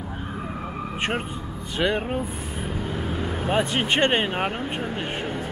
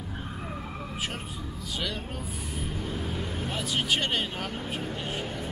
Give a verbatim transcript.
Չորս ձեռով, բայց ինչեր էին անում չեմ հիշում։